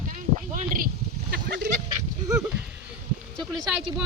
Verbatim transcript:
boundary चकुली शाळेची